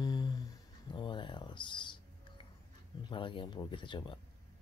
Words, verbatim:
Hmm, what else? Apa lagi yang perlu kita coba?